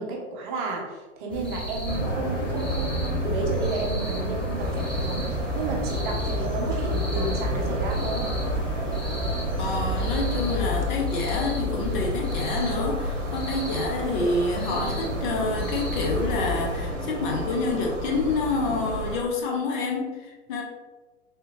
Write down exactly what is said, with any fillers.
một cách quá đà, thế nên là em không không từ đấy trở đi là em không muốn lên đọc truyện hệ thống. Nhưng mà chị đọc truyện hệ thống thì tình trạng này xảy ra không? Ờ, nói chung là tác giả thì cũng tùy tác giả nữa. Có tác giả thì họ thích uh, cái kiểu là sức mạnh của nhân vật chính nó vô song của em, nên